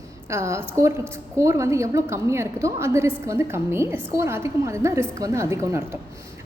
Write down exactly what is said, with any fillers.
Score score வந்து எவ்வளோ கம்மியாக இருக்குதோ அந்த ரிஸ்க் வந்து கம்மி, ஸ்கோர் அதிகமாக இருந்தால் ரிஸ்க் வந்து அதிகம்னு அர்த்தம்.